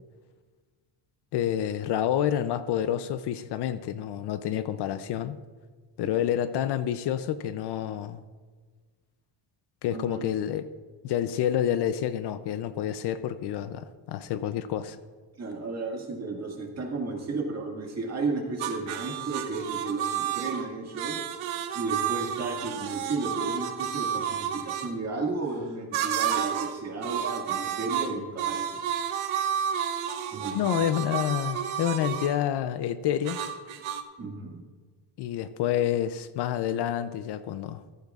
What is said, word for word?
Eh, Rao era el más poderoso físicamente, no, no tenía comparación, pero él era tan ambicioso que no, que es como que Ujú. el- ya el cielo ya le decía que no, que él no podía hacer porque iba a, a hacer cualquier cosa. Claro, a ver, a ver si entiendo. Entonces está como el cielo, pero me decía, hay una especie de maestro que es el que los entrena a ellos, y después está este como el cielo, que es una especie de personificación de algo, o es una entidad de la que se habla con misterio y nunca aparece. No, es una, es una entidad etérea Ujú. y después, más adelante, ya cuando